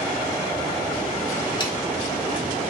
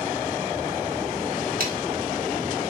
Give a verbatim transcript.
(no speech)